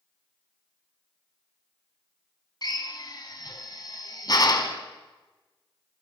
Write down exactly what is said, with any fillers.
(no speech)